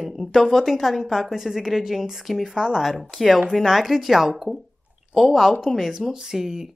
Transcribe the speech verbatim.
Então vou tentar limpar com esses ingredientes que me falaram, que é o vinagre de álcool, ou álcool mesmo, se